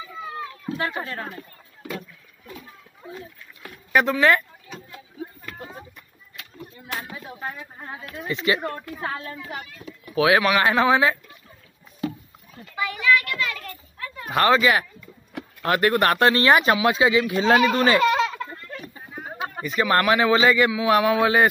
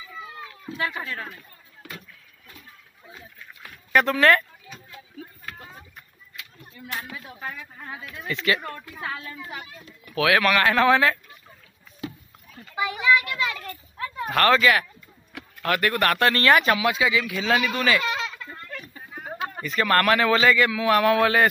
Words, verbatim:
क्या तुमने इमरान में दोपहर में खाना दे दे इसके रोटी सालन सब पोहे मंगाए ना मैंने पहले आके बैठ गए थे। हाँ क्या और देखो दाता नहीं है चम्मच का गेम खेलना नहीं तूने। इसके मामा ने बोले कि मामा बोले